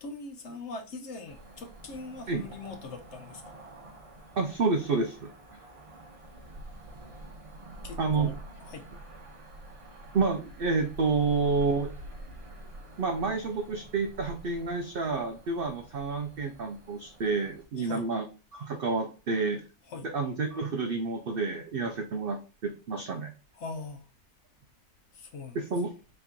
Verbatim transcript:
トミーさんは以前直近はフルリモートだったんですか？あ、そうですそうです。あの、はい、まあえっ、ー、とまあ前所属していた派遣会社ではあのさん案件担当してみんなまあ関わって、はい、であの全部フルリモートでやらせてもらってましたね。ああ、そうなんです。でその